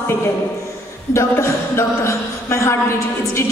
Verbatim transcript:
P M. Doctor, doctor, my heartbeat, it's